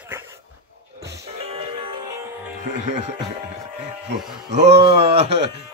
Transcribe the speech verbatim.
Oh